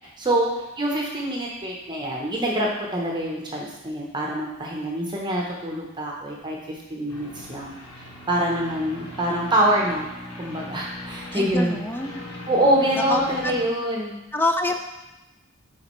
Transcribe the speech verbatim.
So, yung fifteen minute break na 'yan, gina-grab ko talaga yung chance na 'yan para magpahinga. Minsan nga natutulog pa ako, eh, kahit fifteen minutes lang. Para naman parang power nap, kumbaga. Ay, Ayun. gano'n? Oo, ginagawa ko talaga Nakaka 'yun. nakakaya